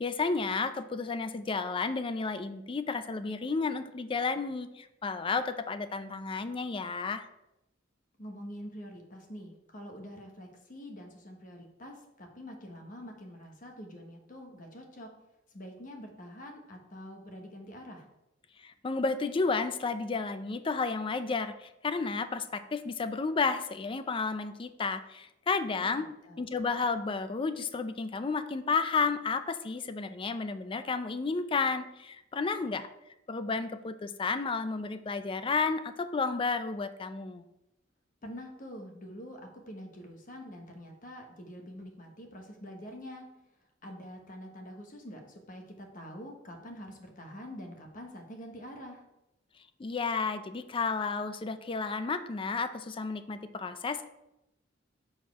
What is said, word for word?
Biasanya, keputusan yang sejalan dengan nilai inti terasa lebih ringan untuk dijalani, walau tetap ada tantangannya ya. Ngomongin prioritas nih, kalau udah refleksi dan susun prioritas, tapi makin lama makin merasa tujuannya tuh gak cocok, sebaiknya bertahan atau berani ganti arah. Mengubah tujuan setelah dijalani itu hal yang wajar, karena perspektif bisa berubah seiring pengalaman kita. Kadang, Gitu. mencoba hal baru justru bikin kamu makin paham apa sih sebenarnya yang benar-benar kamu inginkan. Pernah nggak perubahan keputusan malah memberi pelajaran atau peluang baru buat kamu? Pernah tuh, dulu aku pindah jurusan dan ternyata jadi lebih menikmati proses belajarnya. Ada tanda-tanda khusus nggak supaya kita tahu kapan harus bertahan dan kapan saatnya ganti arah? Iya, jadi kalau sudah kehilangan makna atau susah menikmati proses,